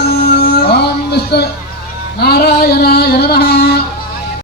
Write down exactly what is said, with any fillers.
ఓం విష్ణు నారాయణాయ నమః.